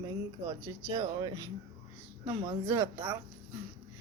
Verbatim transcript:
mình có chơi chơi nó muốn rửa tao